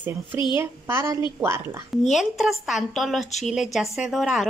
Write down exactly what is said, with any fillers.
se enfríe para licuarla. Mientras tanto, los chiles ya se doraron.